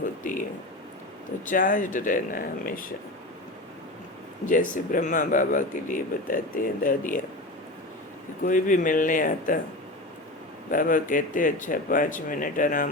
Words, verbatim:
होती है। तो चार्ज रहना हमेशा, जैसे ब्रह्मा बाबा के लिए बताते हैं दादिया कि कोई भी मिलने आता, बाबा कहते अच्छा पाँच मिनट आराम